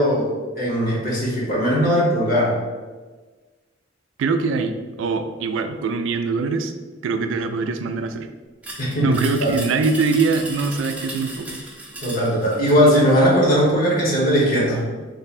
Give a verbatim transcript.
en específico, al menos no del pulgar. Creo que hay, o igual, con un millón de dólares, creo que te la podrías mandar a hacer. No creo que nadie te diría, no, sabes que es muy poco. Total, total. Igual, si me van a cortar un pulgar, que sea de la izquierda.